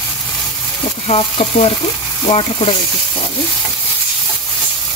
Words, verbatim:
ఒక half cup వరకు water కూడా వేసుకోవాలి.